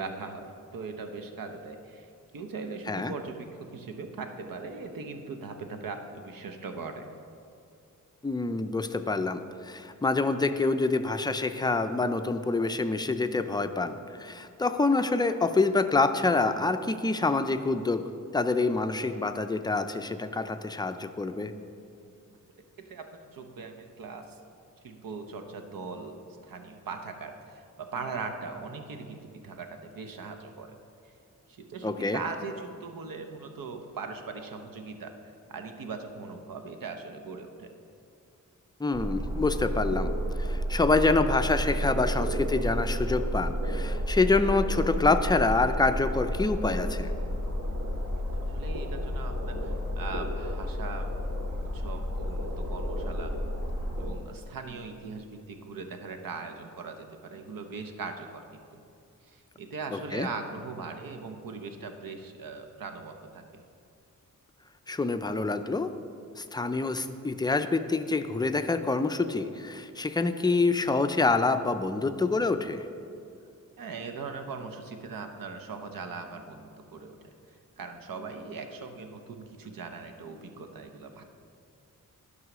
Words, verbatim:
রাখা হয়। তো এটা বেশ কাজে দেয়। কেউ চাইলে শুধু হ্যাঁ। পর্যবেক্ষক হিসেবেও থাকতে পারে। এতে কিন্তু ধাপে, ধাপে আত্মবিশ্বাসটা বাড়ে। উম বুঝতে পারলাম। মাঝে মধ্যে কেউ যদি ভাষা শেখা বা নতুন পরিবেশে মিশে যেতে ভয় পান, তখন আসলে অফিস বা ক্লাব ছাড়া আর কি, কি সামাজিক উদ্যোগ তাদের এই মানসিক বাধা যেটা আছে সেটা কাটাতে সাহায্য করবে? এক্ষেত্রে আপনার যোগব্যায়ামের ক্লাস, শিল্প চর্চার দল, স্থানীয় পাঠাগার বা পাড়ার আড্ডা অনেকেরই কিন্তু দ্বিধা কাটাতে বেশ সাহায্য করে। স্বেচ্ছাসেবী ওকে। কাজে যুক্ত হলে মূলত পারস্পরিক সহযোগিতা আর ইতিবাচক মনোভাব এটা আসলে গড়ে ওঠে। হুম, বুঝতে পারলাম। সবাই যেন ভাষা শেখা বা সংস্কৃতি জানার সুযোগ পান, সেজন্য ছোট ক্লাব ছাড়া আর কার্যকর কি উপায় আছে? আসলে এটার জন্য আপনার আ ভাষা উৎসব, উন্মুক্ত কর্মশালা এবং স্থানীয় ইতিহাস ভিত্তিক ঘুরে দেখার একটা আয়োজন করা যেতে পারে। এগুলো বেশ কার্যকর কিন্তু। এতে আসলে ওকে। আগ্রহ বাড়ে এবং পরিবেশটা বেশ আ প্রাণবন্ত থাকে। শুনে ভালো লাগলো। স্থানীয় স ইতিহাস ভিত্তিক যে ঘুরে দেখার কর্মসূচি, সেখানে কি সহজে আলাপ বা বন্ধুত্ব গড়ে ওঠে? হ্যাঁ, এ ধরনের কর্মসূচিতে না আপনার সহজ আলাপ আর বন্ধুত্ব গড়ে ওঠে। কারণ সবাই একসঙ্গে নতুন কিছু জানার একটা অভিজ্ঞতা এগুলা ভাগ